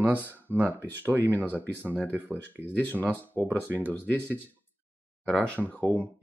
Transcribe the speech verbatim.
у нас надпись, что именно записано на этой флешке. Здесь у нас образ Windows десять Russian Home